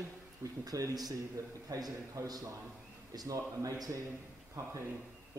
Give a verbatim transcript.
we can clearly see that the K Z N coastline is not a mating, pupping,